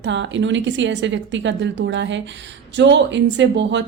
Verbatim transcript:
था, इन्होंने किसी ऐसे व्यक्ति का दिल तोड़ा है जो इनसे बहुत